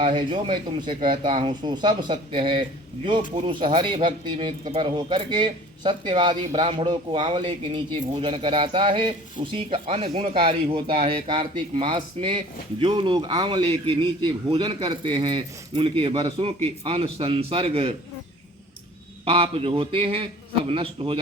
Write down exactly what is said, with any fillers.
है। जो मैं तुमसे कहता हूँ सो सब सत्य है। जो पुरुष हरि भक्ति में तत्पर होकर के सत्यवादी ब्राह्मणों को आंवले के नीचे भोजन कराता है उसी का अन्न गुणकारी होता है। कार्तिक मास में जो लोग आंवले के नीचे भोजन करते हैं उनके वर्षों के अन्न संसर्ग पाप जो होते हैं सब नष्ट हो जाते हैं।